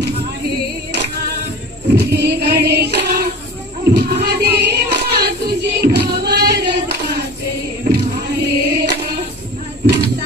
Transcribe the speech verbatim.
गणेशा महादेवा तुझी कवर जाते माहेरा